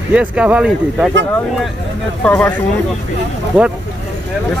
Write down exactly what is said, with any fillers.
E esse cavalinho aqui, tá? Esse cavalinho é, é pra baixo muito. Quanto? Esse